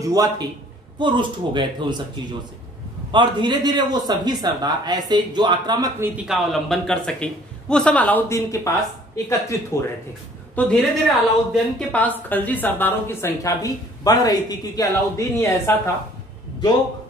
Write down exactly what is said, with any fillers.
युवा थे वो रुष्ट हो गए थे उन सब चीजों से, और धीरे धीरे वो सभी सरदार ऐसे जो आक्रामक नीति का अवलंबन कर सके वो सब अलाउद्दीन के पास एकत्रित हो रहे थे। तो धीरे धीरे अलाउद्दीन के पास खलजी सरदारों की संख्या भी बढ़ रही थी, क्योंकि अलाउद्दीन ही ऐसा था जो